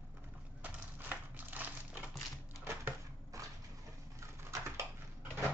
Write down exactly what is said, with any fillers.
(no speech)